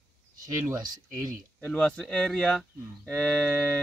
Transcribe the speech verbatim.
Elwas area. Elwas area. Mm. Uh,